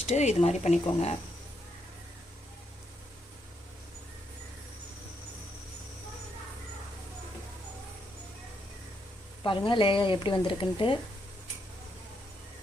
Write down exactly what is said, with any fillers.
இது மாதிரி பண்ணிக்கோங்க. பாருங்கள் லேயர் எப்படி வந்திருக்குன்ட்டு.